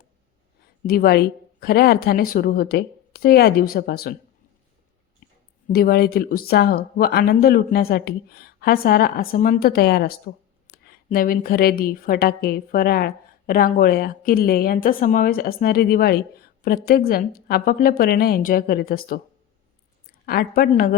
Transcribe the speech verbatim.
दिवाळी खऱ्या अर्थाने सुरू होते ते या दिवसापासून. दिवाळीतील उत्साह व आनंद लुटण्यासाठी हा सारा आसमंत तयार असतो. नवीन खरेदी, फटाके, फराळ, रांगोळ्या, किल्ले यांचा समावेश असणारी दिवाळी प्रत्येकजण आपापल्या परीने एन्जॉय करीत असतो. आटपाट नगर